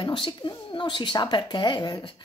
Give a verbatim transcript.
Non si, non si sa perché